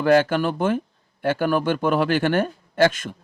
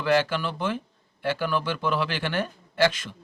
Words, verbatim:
হবে একানব্বই, একানব্বই এর পর হবে এখানে একশো।